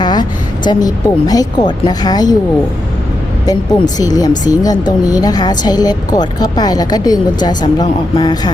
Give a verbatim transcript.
จะมีปุ่มให้กดนะคะอยู่เป็นปุ่มสี่เหลี่ยมสีเงินตรงนี้นะคะใช้เล็บกดเข้าไปแล้วก็ดึงกุญแจสำรองออกมาค่ะ